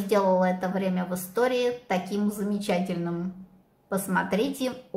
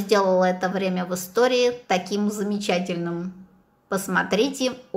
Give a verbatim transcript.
сделала это время в истории таким замечательным. Посмотрите.